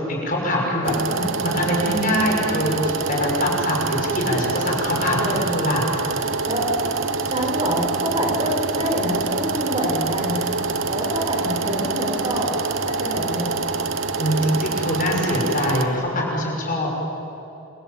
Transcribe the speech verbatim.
สิ่งที่เขาถามคือแบบมันอะไรง่ายๆคือแต่ละตับสั่งหรือสกินอะไรฉันก็สั่งเขาถามเรื่องเวลาฉันบอกเขาแบบไม่ได้นะไม่บ่อยเหมือนกันเขาแบบเธอเธอก็จริงๆเธอน่าเสียใจเขาถามที่ฉันชอบ